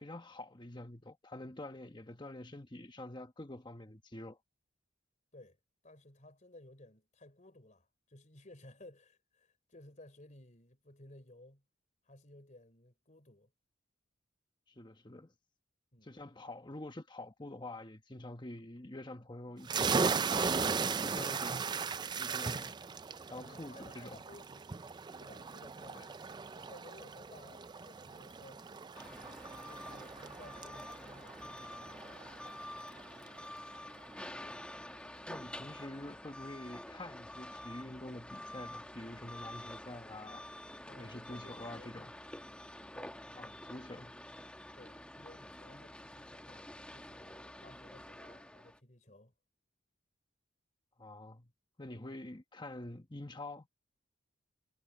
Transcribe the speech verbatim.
非常好的一项运动，它能锻炼，也能锻炼身体上下各个方面的肌肉。对，但是他真的有点太孤独了，就是一个人就是在水里不停的游，还是有点孤独。是的，是的，就嗯，像跑，如果是跑步的话，也经常可以约上朋友一起一个当兔子这种。是的，是的，我现在我也觉得这个跑步是一项非常好的运动。那你平时会不会看一些体育运动的比赛呢？比如什么篮球赛啊，或者是足球啊这种？啊，足球。对，因为以前其实在踢球，大学的时候也会踢踢球。啊，那你会看英超？